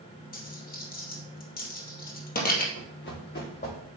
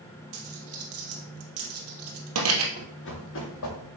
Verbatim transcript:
(no speech)